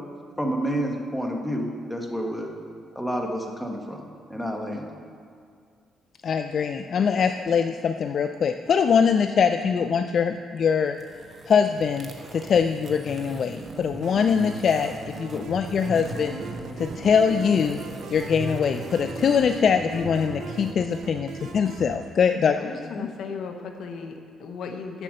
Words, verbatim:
from a man's point of view, that's where we're, a lot of us are coming from in our land. I agree. I'm going to ask ladies something real quick. Put a one in the chat if you would want your your husband to tell you you were gaining weight. Put a one in the chat if you would want your husband to tell you you're gaining weight. Put a two in the chat if you want him to keep his opinion to himself. Go ahead, Doctor. I just want to say real quickly what you get